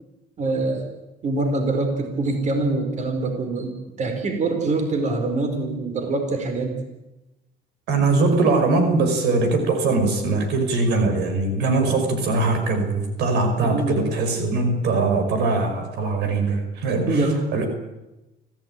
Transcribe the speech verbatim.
آه، ومرة جربت ركوب الجمل والكلام ده كله. أنت أكيد برضه زرت الأهرامات وجربت الحاجات دي. انا زرت الاهرامات بس ركبت حصان، بس ما ركبتش جمل. يعني الجمل خفت بصراحه اركب الطلعه بتاعته كده، بتحس ان انت طالع طلعه غريبه. بجد.